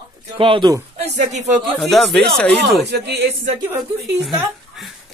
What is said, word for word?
Qual, Du? Esse aqui foi o que eu Nada fiz. Nada a ver isso aí, Du. Isso aqui, esses aqui foi o que eu fiz, tá?